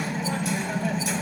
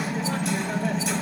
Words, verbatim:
(no speech)